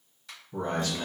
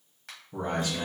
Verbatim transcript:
Right.